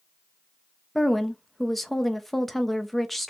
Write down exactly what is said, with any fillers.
Erwin, who was holding a full tumbler of rich